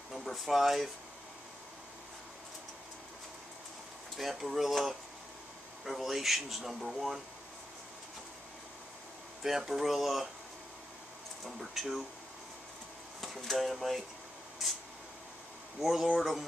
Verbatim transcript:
Number five, Vampirilla Revelations number one, Vampirilla number two from Dynamite, Warlord of